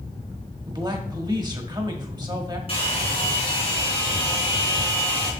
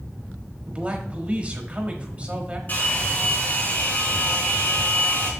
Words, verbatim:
The black police are coming from South Africa.